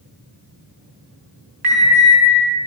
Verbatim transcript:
(no speech)